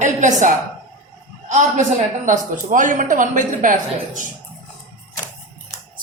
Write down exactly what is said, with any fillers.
L plus are, are plus L అంటే రాసుకోవచ్చు. Volume అంటే one by three by are square.